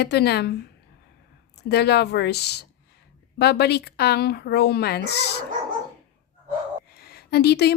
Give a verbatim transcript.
Ito na, The Lovers. Babalik ang romance. Nandito yung